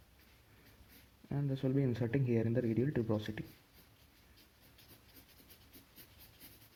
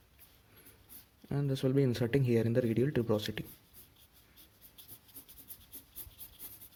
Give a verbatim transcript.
and this will be inserting here in the radial tuberosity.